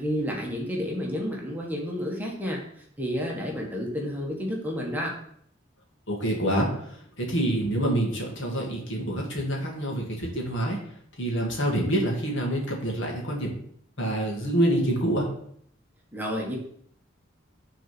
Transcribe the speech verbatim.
Ghi lại những cái điểm mà nhấn mạnh qua nhiều ngôn ngữ khác nha, thì á, để mình tự tin hơn với kiến thức của mình đó. OK quá. Thế thì nếu mà mình chọn theo dõi ý kiến của các chuyên gia khác nhau về cái thuyết tiến hóa ấy, thì làm sao để biết là khi nào nên cập nhật lại cái quan điểm và giữ nguyên ý kiến cũ ạ? Rồi như